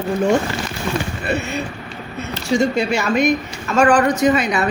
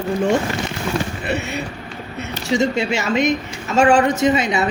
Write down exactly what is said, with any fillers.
গুলো শুধু পেঁপে আমি আমার অরুচি হয় না।